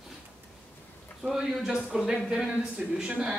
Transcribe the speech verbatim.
So you just collect them in a distribution